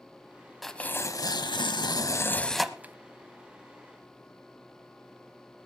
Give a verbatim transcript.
(no speech)